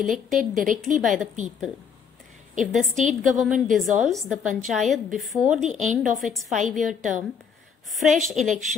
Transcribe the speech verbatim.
elected directly by the people. If the state government dissolves the panchayat before the end of its five-year term, fresh elections